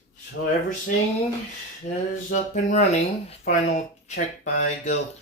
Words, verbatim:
So everything is up and running. Final check by Go